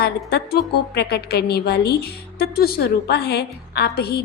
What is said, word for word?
तत्व को प्रकट करने वाली तत्व स्वरूपा है, आप ही